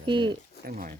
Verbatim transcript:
ที่สักหน่อย